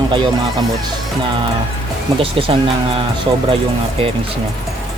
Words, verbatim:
kayo mga kamots na magasgasan ng uh, sobra yung uh, pairings nyo.